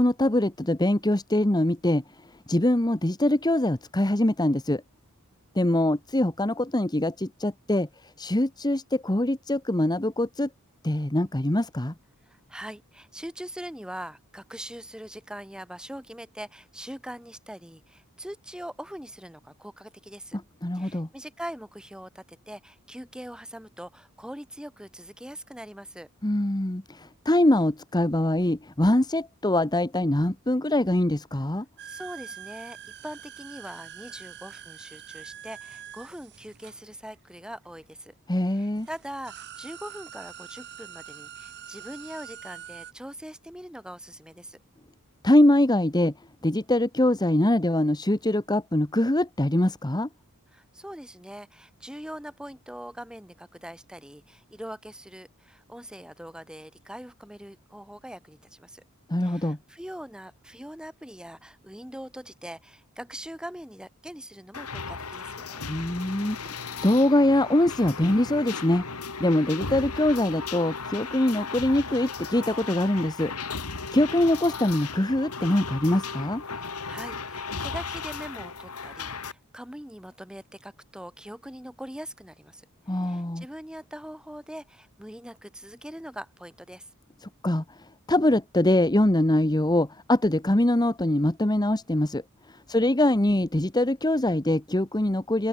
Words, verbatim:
のタブレットで勉強しているのを見て、自分もデジタル教材を使い始めたんです。でもつい他のことに気が散っちゃって、集中して効率よく学ぶコツって何かありますか？はい。集中するには、学習する時間や場所を決めて習慣にしたり、通知をオフにするのが効果的です。あ、なるほど。短い目標を立てて休憩を挟むと効率よく続けやすくなります。うーん。タイマーを使う場合、ワンセットはだいたい何分ぐらいがいいんですか？そうですね。一般的にはにじゅうごふん集中してごふん休憩するサイクルが多いです。へえ。ただ、じゅうごふんからごじゅっぷんまでに自分に合う時間で調整してみるのがおすすめです。タイマー以外でデジタル教材ならではの集中力アップの工夫ってありますか？そうですね。重要なポイントを画面で拡大したり、色分けする、音声や動画で理解を深める方法が役に立ちます。なるほど。不要な、不要なアプリやウィンドウを閉じて、学習画面にだけにするのも効果的ですよ。うーん。動画や音声は便利そうですね。でもデジタル教材だと記憶に残りにくいって聞いたことがあるんです。記憶に残すための工夫って何かありますか？はい。手書きでメモを取ったり、紙にまとめて書くと記憶に残りやすくなります。あ自あ、分に合った方法で無理なく続けるのがポイントです。そっか。タブレットで読んだ内容を後で紙のノートにまとめ直しています。それ以外にデジタル教材で記憶に残りや